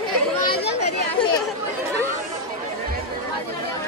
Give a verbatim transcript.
माझ्या घरी आहे.